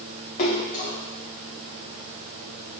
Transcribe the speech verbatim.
(no speech)